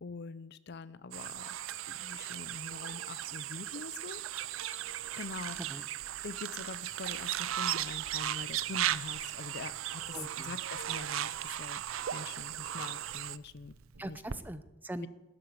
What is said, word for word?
Und dann aber neun, achtzehn Videos so. Genau. Der geht sogar bis bei der ersten Stunde reinkommen, weil der Kunden hasst. Also der hat das Okay. gesagt, dass er mag, dass er Menschen nicht mag und Menschen Ja, nicht klasse. Ist ja